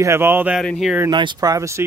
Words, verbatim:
You have all that in here, nice privacy.